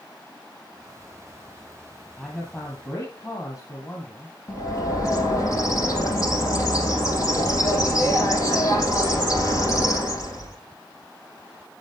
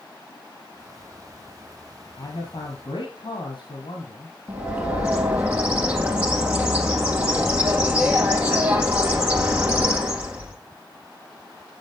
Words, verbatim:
I have found great cause for wonder.